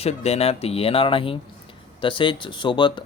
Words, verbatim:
देण्यात येणार नाही. तसेच सोबत